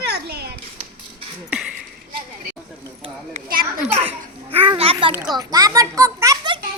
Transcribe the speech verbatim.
వదిలేయాలి.